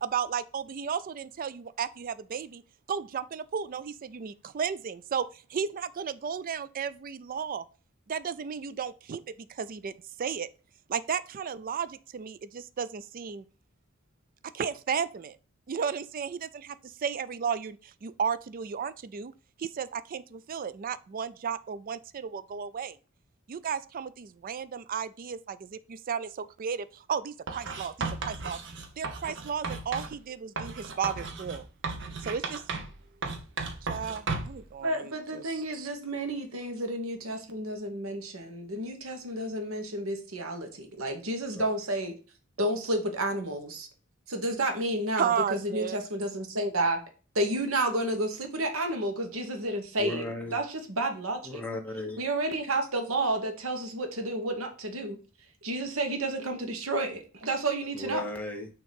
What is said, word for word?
about like, oh, but he also didn't tell you after you have a baby, go jump in the pool. No, he said you need cleansing. So he's not going to go down every law. That doesn't mean you don't keep it because he didn't say it. Like that kind of logic to me, it just doesn't seem, I can't fathom it. You know what I'm saying? He doesn't have to say every law you you are to do or you aren't to do. He says, I came to fulfill it. Not one jot or one tittle will go away. You guys come with these random ideas like as if you're sounding so creative. Oh, these are Christ laws. These are Christ laws. They're Christ laws, and all he did was do his Father's will. So it's just, child, I'm going But, but the thing is, there's many things that the New Testament doesn't mention. The New Testament doesn't mention bestiality. Like, Jesus don't say, don't sleep with animals. So does that mean now, oh, because the New Testament doesn't say that, that you're now going to go sleep with an animal because Jesus didn't say right. it? That's just bad logic. Right. We already have the law that tells us what to do, what not to do. Jesus said he doesn't come to destroy it. That's all you need to right. know.